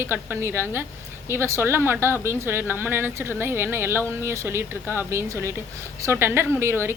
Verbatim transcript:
Cut பண்ணிடுறாங்க. இவ சொல்ல மாட்டா அப்படின்னு சொல்லிட்டு நம்ம நினச்சிட்டு இருந்தா இவ என்ன எல்லா உண்மையும் சொல்லிட்டு இருக்கா அப்படின்னு சொல்லிட்டு. ஸோ டெண்டர் முடிகிற வரைக்கும்